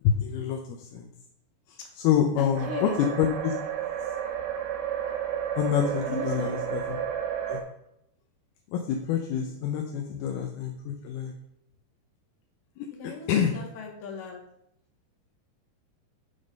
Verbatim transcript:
in a lot of sense. So, um, what a purpose under twenty dollars that you, eh, what a purchase under twenty dollars and improve your life. You can even use that five dollars